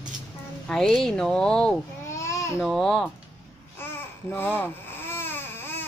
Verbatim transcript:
Ay, no. No. No.